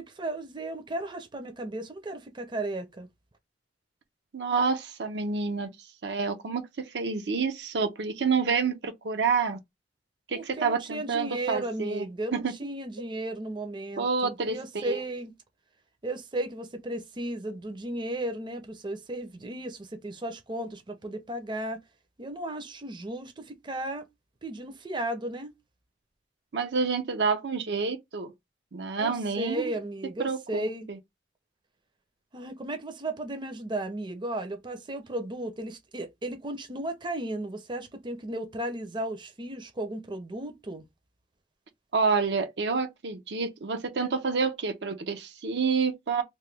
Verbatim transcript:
que fazer, eu não quero raspar minha cabeça, eu não quero ficar careca. Nossa, menina do céu, como que você fez isso? Por que que não veio me procurar? O que que você Porque eu não estava tinha tentando dinheiro, fazer? amiga, eu não tinha dinheiro no Ô, momento. E eu tristeza. sei, eu sei que você precisa do dinheiro, né, para os seus serviços, você tem suas contas para poder pagar. Eu não acho justo ficar pedindo fiado, né? Mas a gente dava um jeito. Eu Não, sei, nem se amiga, eu sei. preocupe. Ai, como é que você vai poder me ajudar, amiga? Olha, eu passei o produto, ele, ele continua caindo. Você acha que eu tenho que neutralizar os fios com algum produto? Olha, eu acredito. Você tentou fazer o quê? Progressiva?